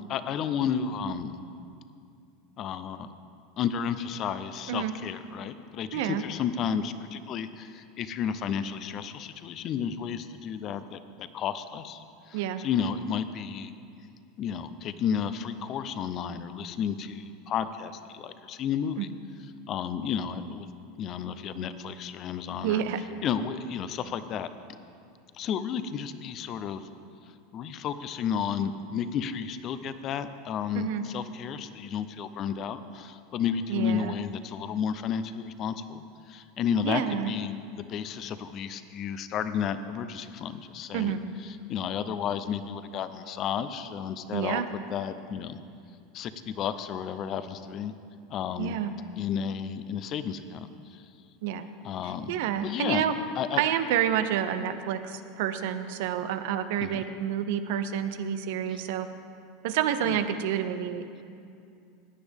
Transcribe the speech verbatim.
I, I don't want to um, uh, underemphasize self Mhm. care, right? But I do think Yeah. there's sometimes, particularly if you're in a financially stressful situation, there's ways to do that that, that cost less. Yeah. So, you know, it might be, you know, taking a free course online or listening to podcasts that you like or seeing a movie. Mhm. Um, you know, and with, you know, I don't know if you have Netflix or Amazon or, Yeah. you know, wh- you know, stuff like that. So it really can just be sort of refocusing on making sure you still get that um, Mhm. self care so that you don't feel burned out, but maybe do it in a Yeah. way that's a little more financially responsible. And you know that could Yeah. be the basis of at least you starting that emergency fund. Just saying, Mhm. you know, I otherwise maybe would have gotten a massage, so instead I'll Yeah. put that, you know, sixty bucks or whatever it happens to be, um, Yeah. in a in a savings account. Yeah. Um, Yeah. but And you yeah, know, I, I I am very much a, a Netflix person, so I'm, I'm a very mhm, big movie person, T V series. So that's definitely something I could do to maybe